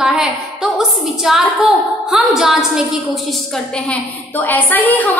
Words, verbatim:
है तो उस विचार को हम जांचने की कोशिश करते हैं। तो ऐसा ही हम